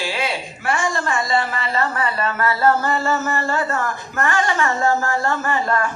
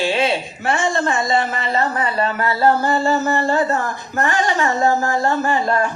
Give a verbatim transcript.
மேல மேல மேல மேல மேல மேல மேலதான் மேல மேல மேல மேல